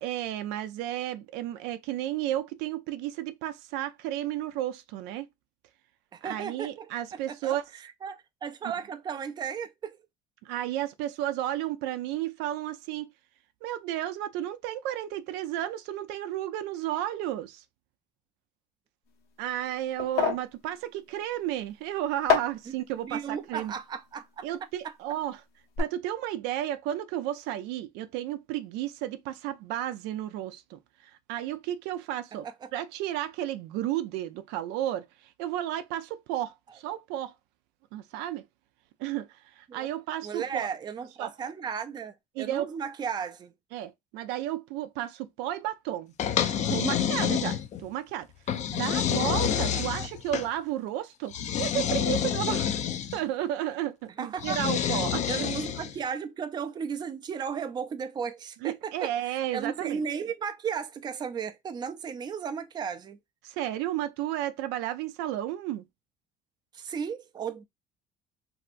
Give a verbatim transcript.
É, mas é, é, é que nem eu que tenho preguiça de passar creme no rosto, né? Aí as pessoas, Vai te falar que eu também tenho. aí as pessoas olham pra mim e falam assim: Meu Deus, mas tu não tem quarenta e três anos, tu não tem ruga nos olhos. Ai, eu, mas tu passa que creme? Eu, ah, sim que eu vou passar Viu? creme. Eu te, ó, pra tu ter uma ideia, quando que eu vou sair, eu tenho preguiça de passar base no rosto. Aí o que que eu faço? Pra tirar aquele grude do calor, eu vou lá e passo pó, só o pó, sabe? Aí eu passo o pó, Mulher, eu não só. faço é nada. E Eu daí não uso eu, maquiagem. é, mas daí eu pu- passo pó e batom. Tô maquiada já, tô maquiada. Dá a volta, tu acha que eu lavo o rosto? Eu tenho preguiça de lavar- de tirar o pó. Eu não uso maquiagem porque eu tenho preguiça de tirar o reboco depois. É, Eu não sei exatamente. nem me maquiar, se tu quer saber. Eu não sei nem usar maquiagem. Sério, mas tu é, trabalhava em salão? Sim, ou